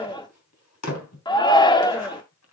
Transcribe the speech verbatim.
(no speech)